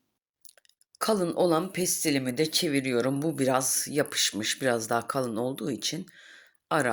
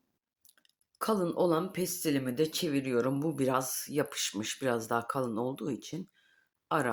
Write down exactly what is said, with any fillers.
Kalın olan pestilimi de çeviriyorum. Bu biraz yapışmış, biraz daha kalın olduğu için ara